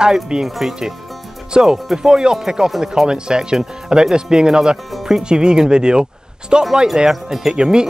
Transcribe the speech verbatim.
without being preachy. So, before you all kick off in the comments section about this being another preachy vegan video, stop right there and take your meat